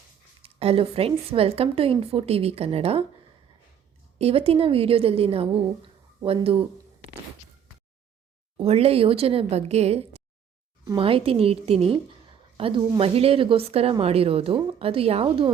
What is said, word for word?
Hello friends, welcome to info T V Kannada. ಇವತ್ತಿನ ವಿಡಿಯೋದಲ್ಲಿ ನಾವು ಒಂದು ಒಳ್ಳೆಯ ಯೋಜನೆ ಬಗ್ಗೆ ಮಾಹಿತಿ ನೀಡ್ತೀನಿ. ಅದು ಮಹಿಳೆಯರಿಗೋಸ್ಕರ ಮಾಡಿರೋದು. ಅದು ಯಾವುದು